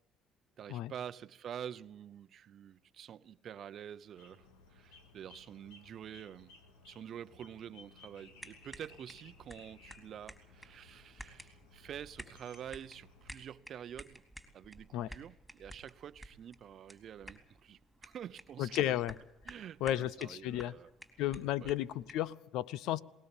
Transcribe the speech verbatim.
Tu arrives Ouais. pas à cette phase où tu tu te sens hyper à l'aise, heu, c'est-à-dire sur une durée, hem, sur une durée prolongée dans ton travail et peut-être aussi quand tu l'as fait ce travail sur plusieurs périodes avec des Ouais. coupures et à chaque fois tu finis par arriver à la même conclusion. Je pense OK, que ouais. Ouais, je vois ce que ça tu veux arrive, dire. heu, Que malgré ouais. les coupures, genre tu sens